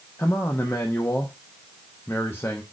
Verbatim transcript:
Come on, Emmanuel, Mary sang.